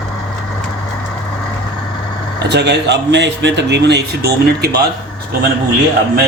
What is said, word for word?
अच्छा गाइस, अब मैं इसमें तकरीबन एक से दो मिनट के बाद इसको मैंने भून लिया। अब मैं